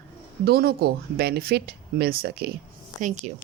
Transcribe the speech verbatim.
दोनों को बेनिफिट मिल सके। Thank you.